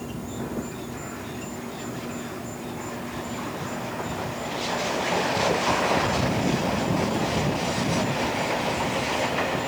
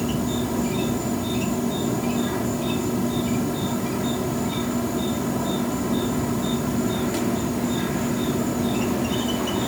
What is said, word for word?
(no speech)